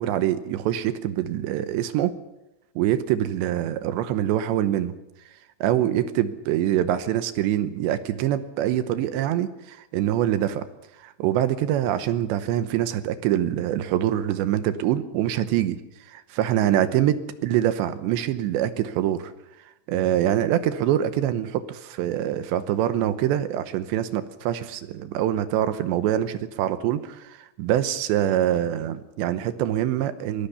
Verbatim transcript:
يقول عليه، يخش يكتب ال- اسمه ويكتب ال- الرقم اللي هو حول منه، او يكتب يبعت لنا سكرين ياكد لنا باي طريقه يعني ان هو اللي دفع. وبعد كده عشان انت فاهم في ناس هتاكد ال- الحضور زي ما انت بتقول ومش هتيجي، فاحنا هنعتمد اللي دفع مش اللي اكد حضور. آه، يعني الاكد حضور اكيد هنحطه في في اعتبارنا وكده، عشان في ناس ما بتدفعش في س- اول ما تعرف الموضوع يعني مش هتدفع على طول. بس آه، يعني حته مهمه ان